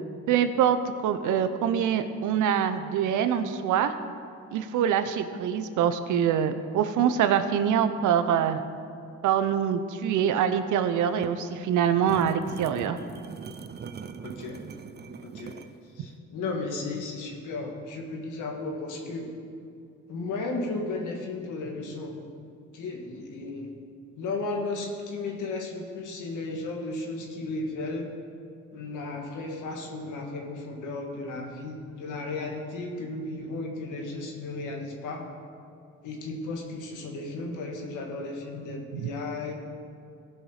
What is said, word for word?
Peu importe com, euh, combien on a de haine en soi, il faut lâcher prise parce que, euh, au fond, ça va finir par, euh, par nous tuer à l'intérieur et aussi finalement à l'extérieur. Ok, ok. Non, mais c'est c'est super. Je peux dire ça pour- parce que moi-même, je regarde des films pour les leçons. Ok, et normalement, ce qui m'intéresse le plus, c'est les genres de choses qui révèlent la vraie face ou la vraie profondeur de la vie, de la réalité que nous vivons et que les gestes ne réalisent pas et qui pensent que ce sont des films. Par exemple, j'adore les films d'F B I,